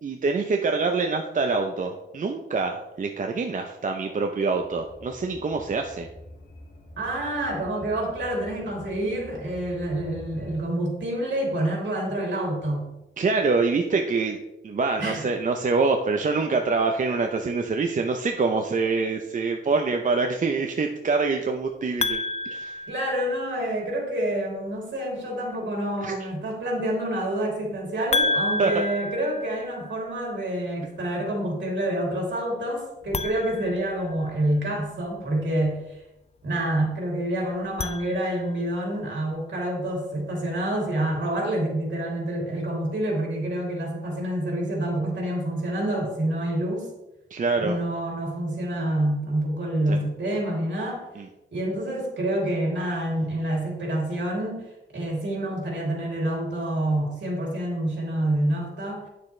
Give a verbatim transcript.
y tenés que cargarle nafta al auto. Nunca le cargué nafta a mi propio auto. No sé ni cómo se hace. Ah, como que vos, claro, tenés que conseguir el, el- el combustible y ponerlo dentro del auto. Claro, y viste que, va, no sé, no sé vos, pero yo nunca trabajé en una estación de servicio. No sé cómo se, se pone para que, que cargue el combustible. Claro, no, eh, creo que, no sé, yo tampoco no, me estás planteando una duda existencial, aunque creo que hay una forma de extraer combustible de otros autos, que creo que sería como el caso, porque nada, creo que iría con una manguera y un bidón a buscar autos estacionados y a robarles literalmente el, el combustible, porque creo que las estaciones de servicio tampoco estarían funcionando si no hay luz, Claro. no, no funciona tampoco los Cla- sistemas ni nada. mm. Y entonces creo que nada, en, en la desesperación, eh, sí me gustaría tener el auto cien por ciento lleno de nafta